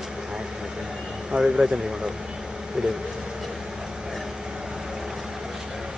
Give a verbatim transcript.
అది కూడా చండి ఉంటావు వీడియో